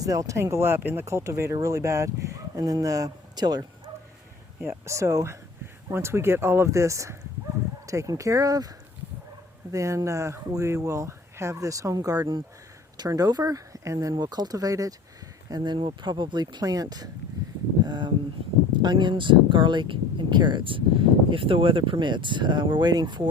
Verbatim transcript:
They'll tangle up in the cultivator really bad, and then the tiller. Yeah, so once we get all of this taken care of, then uh, we will have this home garden turned over, and then we'll cultivate it, and then we'll probably plant um, onions, garlic, and carrots if the weather permits. Uh, we're waiting for